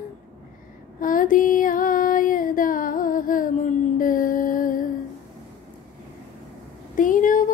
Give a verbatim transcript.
അതിയായ ദാഹമുണ്ട്. തിരുവ